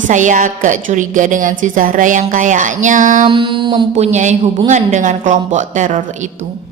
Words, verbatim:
Saya agak curiga dengan si Zahra yang kayaknya mempunyai hubungan dengan kelompok teror itu.